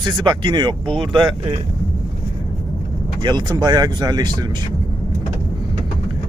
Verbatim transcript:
Sesi bak yine yok. Burada e, yalıtım bayağı güzelleştirilmiş.